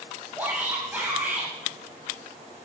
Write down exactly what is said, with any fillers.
(no speech)